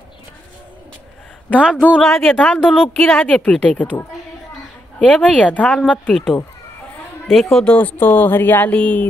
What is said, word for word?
धान धू रहा दिया, धान धो लोग की रहा दिया पीटे के तू। ए भैया धान मत पीटो। देखो दोस्तों हरियाली